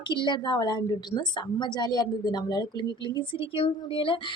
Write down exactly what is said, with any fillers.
Killer தான் விளையாண்டுட்டு இருந்தோம். செம்ம ஜாலியா இருந்தது. நம்மளால குலுங்கி குலுங்கி சிரிக்கவும் முடியல.